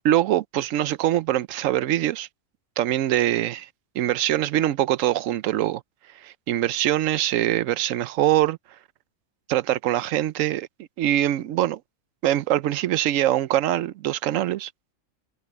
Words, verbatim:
Luego, pues no sé cómo, pero empecé a ver vídeos también de inversiones. Vino un poco todo junto luego. Inversiones, eh, verse mejor, tratar con la gente. Y em, bueno, em- al principio seguía un canal, dos canales.